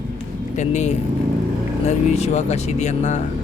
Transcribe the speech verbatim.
त्यांनी नरवीर शिवा काशीद यांना